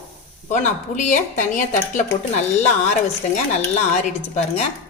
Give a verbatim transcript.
இப்போ நான் புளியை தனியாக தட்டில் போட்டு நல்லா ஆற வச்சிட்டேங்க. நல்லா ஆறிடுச்சு பாருங்கள்.